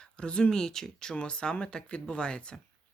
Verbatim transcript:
розуміючи, чому саме так відбувається.